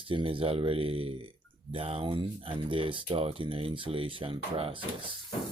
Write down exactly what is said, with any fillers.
System is already down and they're starting the installation process.